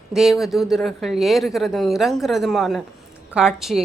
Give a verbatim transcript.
தேவதூதர்கள் ஏறுகிறதும் இறங்குறதுமான காட்சியை